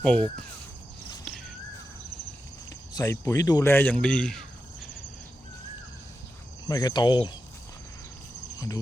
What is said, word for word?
ปลูกใส่ปุ๋ยดูแลอย่างดีไม่เคยโต